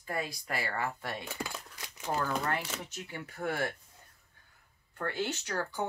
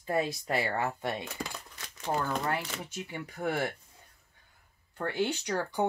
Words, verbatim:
space there, I think, for an arrangement you can put. For Easter, of course,